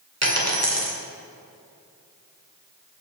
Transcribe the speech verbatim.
(no speech)